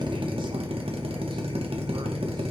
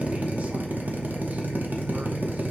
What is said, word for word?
(no speech)